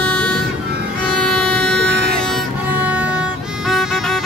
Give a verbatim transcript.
(no speech)